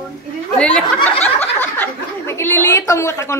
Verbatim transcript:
Ililito mo takon